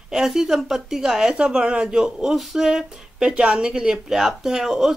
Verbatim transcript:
ऐसी संपत्ति का ऐसा वर्णन जो उससे पहचानने के लिए पर्याप्त है, उस